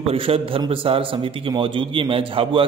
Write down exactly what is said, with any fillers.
परिषद धर्म प्रसार समिति की मौजूदगी में झाबुआ